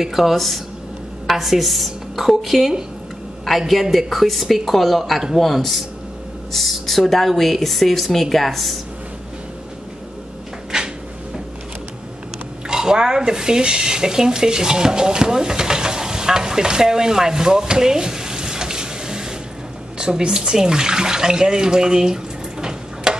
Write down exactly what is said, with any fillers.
because as it's cooking, I get the crispy color at once, so that way it saves me gas. While the fish, the kingfish is in the oven, I'm preparing my broccoli to be steamed and get it ready